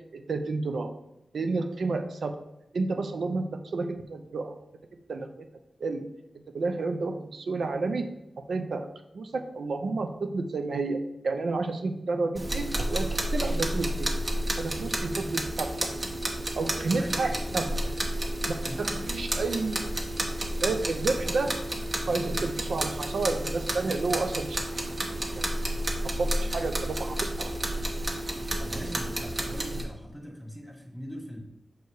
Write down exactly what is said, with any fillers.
ثلاثين دولار، لان القيمه ثابته. انت بس اللهم انت اقتصادك انت اللي بيقع، انت اللي قيمتك بتقل. انت بالاخر انت رحت في السوق العالمي هتلاقي انت فلوسك اللهم فضلت زي ما هي. يعني انا عشر سنين كنت قاعد اجيب ايه ودلوقتي تبقى بفلوس ايه، انا فلوسي فضلت ثابته او قيمتها ثابته، ما فيش اي الربح ده فايدة تلبسه على خسائر الناس الثانيه اللي هو اصلا مش مش حاجه انت ما حاططها.